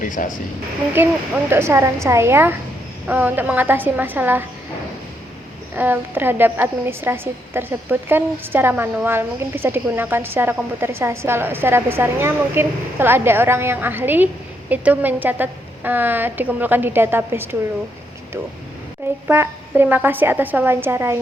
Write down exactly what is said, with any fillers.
Mungkin untuk saran saya uh, untuk mengatasi masalah uh, terhadap administrasi tersebut kan secara manual, mungkin bisa digunakan secara komputerisasi. Kalau secara besarnya mungkin kalau ada orang yang ahli itu mencatat, uh, dikumpulkan di database dulu gitu. Baik Pak, terima kasih atas wawancaranya.